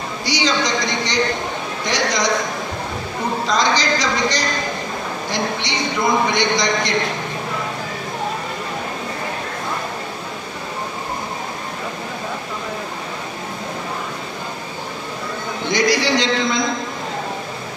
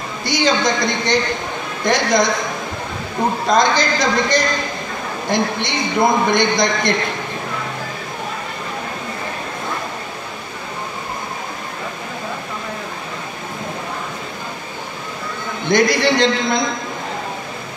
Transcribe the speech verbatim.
P of the cricket tells us to target the wicket and please don't break the kit. Ladies and gentlemen,